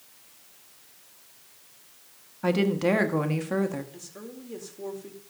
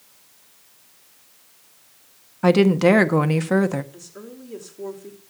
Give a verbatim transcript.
I didn't dare go any further. As early as four fifteen.